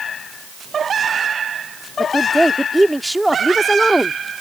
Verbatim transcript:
But good day, good evening, Shirov, leave us alone.